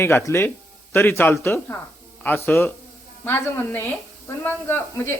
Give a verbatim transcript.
घातले तरी चालतं असं माझं म्हणणं आहे. पण मग म्हणजे